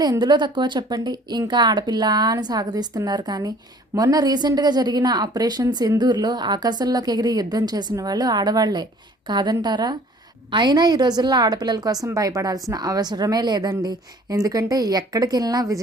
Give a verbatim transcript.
ఎందులో తక్కువ చెప్పండి, ఇంకా ఆడపిల్ల అని సాగదీస్తున్నారు. కానీ మొన్న రీసెంట్గా జరిగిన ఆపరేషన్ సింధూర్లో ఆకాశంలోకి ఎగిరి యుద్ధం చేసిన వాళ్ళు ఆడవాళ్లే కాదంటారా? అయినా ఈ రోజుల్లో ఆడపిల్లల కోసం భయపడాల్సిన అవసరమే లేదండి. ఎందుకంటే ఎక్కడికి వెళ్ళినా విజయ